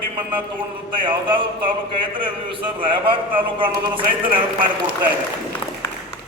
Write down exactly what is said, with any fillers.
ನಿಮ್ಮನ್ನ ತಗೊಂಡಂತ ಯಾವ್ದಾದ್ರು ತಾಲೂಕು ಇದ್ರೆ ಅದು ಸರ್ ರಾಯಬಾಗ್ ತಾಲೂಕು ಅನ್ನೋದನ್ನು ಸಹಿತ ನೆನಪು ಮಾಡಿ ಕೊಡ್ತಾ ಇದೆ.